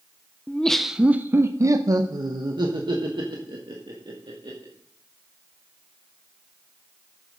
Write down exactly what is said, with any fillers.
(no speech)